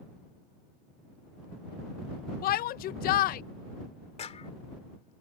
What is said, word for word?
Why won't you die?